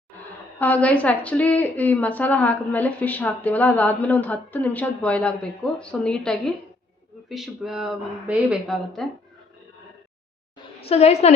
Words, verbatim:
Guys actually ಈ ಮಸಾಲ ಹಾಕಿದ್ಮೇಲೆ fish ಹಾಕ್ತೀವಲ್ಲ, ಅದಾದಮೇಲೆ ಒಂದು ಹತ್ತು ನಿಮಿಷ ಬಾಯ್ಲ್ ಆಗಬೇಕು. ಸೊ ನೀಟಾಗಿ ಫಿಶ್ ಬೇಯಬೇಕಾಗುತ್ತೆ. ಸೊ ಗೈಸ್ ನಾನು